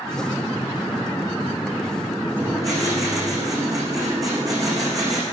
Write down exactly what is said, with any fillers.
(no speech)